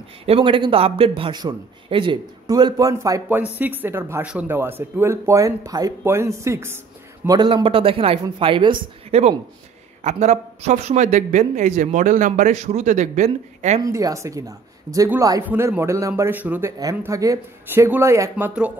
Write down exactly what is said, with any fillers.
এবং এটা কিন্তু আপডেট ভার্সন, এই যে twelve point five point six এটার ভার্সন দেওয়া আছে, twelve point five point six model নাম্বারটা দেখেন আইফোন ফাইভ এস। এবং আপনারা সবসময় দেখবেন এই যে মডেল নাম্বারের শুরুতে দেখবেন এম দিয়ে আছে কিনা, যেগুলো আইফোনের মডেল নাম্বারের শুরুতে এম থাকে সেগুলাই একমাত্র